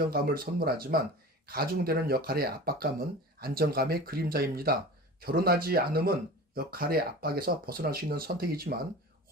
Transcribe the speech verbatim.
안정감을 선물하지만 가중되는 역할의 압박감은 안정감의 그림자입니다. 결혼하지 않음은 역할의 압박에서 벗어날 수 있는 선택이지만